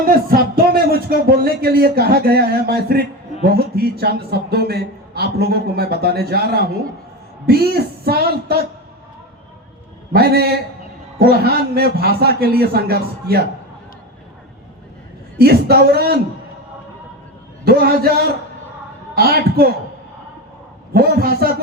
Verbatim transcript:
शब्दों में मुझको बोलने के लिए कहा गया है, मैं सिर्फ बहुत ही चंद शब्दों में आप लोगों को मैं बताने जा रहा हूं। बीस साल तक मैंने कोल्हान में भाषा के लिए संघर्ष किया। इस दौरान दो हज़ार आठ को वो भाषा को